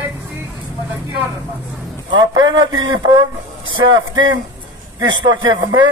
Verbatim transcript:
Απέναντι λοιπόν σε αυτήν τη στοχευμένη